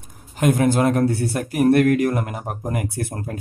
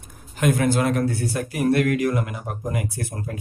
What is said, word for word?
Hi friends, welcome. This is Sakti. In the video, we will exercise one point five.